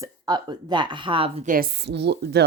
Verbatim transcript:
uh, that have this, the